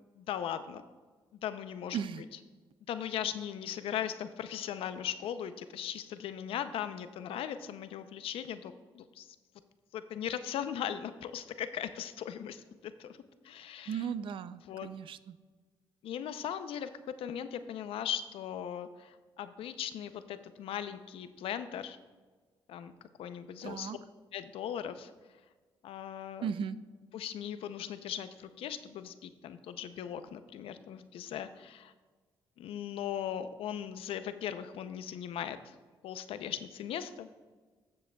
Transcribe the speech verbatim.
Да ладно. Да ну не может быть. Да ну я ж не не собираюсь там в профессиональную школу идти. Это ж чисто для меня. Да, мне это нравится, моё увлечение, но тут с вот это нерационально просто какая-то стоимость вот это вот. Ну да, Вот. конечно. И на самом деле в какой-то момент я поняла, что обычный вот этот маленький блендер, там какой-нибудь за Так. условно пять долларов, а, Мгм. пусть мне его нужно держать в руке, чтобы взбить там тот же белок, например, там в безе, но он, за во-первых, он не занимает пол столешницы места.